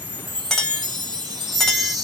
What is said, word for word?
(no speech)